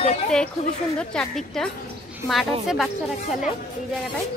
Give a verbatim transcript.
দেখতে খুবই সুন্দর চারদিকটা, মাঠ আছে, বাচ্চারা খেলে এই জায়গাটায়।